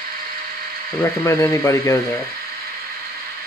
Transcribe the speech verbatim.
I recommend anybody go there.